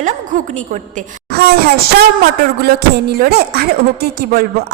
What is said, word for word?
গেলাম ঘুগনি করতে। হায় হায়, সব মটরগুলো খেয়ে নিল রে। আর ওকে কি বলবো।